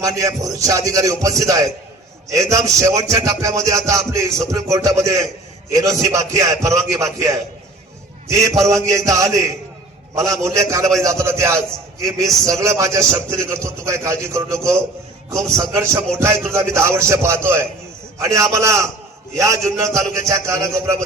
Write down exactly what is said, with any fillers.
माननीय पोलीस अधिकारी उपस्थित आहेत. एकदम शेवटच्या टप्प्यामध्ये आता आपली सुप्रीम कोर्टामध्ये एनओसी बाकी आहे, परवानगी बाकी आहे. ती परवानगी एकदा आली मला मूल्य कारवाई जाताना ते आज की मी सगळं माझ्या शक्तीने करतो, तू काही काळजी करू नको. खूप संघर्ष मोठा आहे तुझा, मी दहा वर्ष पाहतोय आणि आम्हाला या जुन्नर तालुक्याच्या कानाकोपऱ्यामध्ये